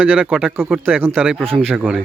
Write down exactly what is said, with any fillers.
যারা কটাক্ষ করতো এখন তারাই প্রশংসা করে।